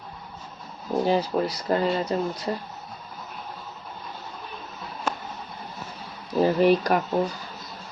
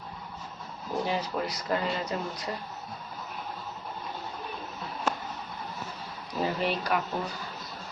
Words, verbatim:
Gas পরিষ্কার হয়ে গেছে মুছে। এই কাপড়